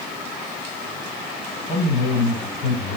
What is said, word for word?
Oh, no.